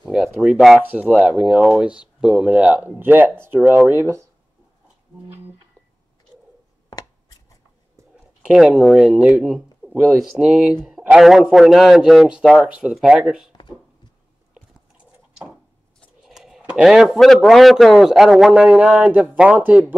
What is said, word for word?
We got three boxes left. We can always boom it out. Jets, Darrelle Revis. Cameron Newton, Willie Snead. Out of one forty-nine, James Starks for the Packers. And for the Broncos, out of one ninety-nine, Devontae